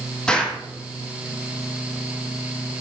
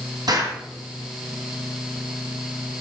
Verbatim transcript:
(no speech)